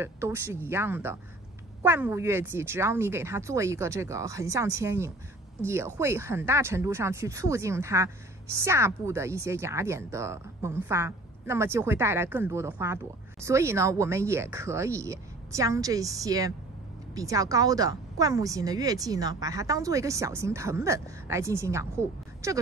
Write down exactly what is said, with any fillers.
都是一样的。灌木月季，只要你给它做一个这个横向牵引，也会很大程度上去促进它下部的一些芽点的萌发，那么就会带来更多的花朵。所以呢，我们也可以将这些比较高的灌木型的月季呢，把它当做一个小型藤本来进行养护。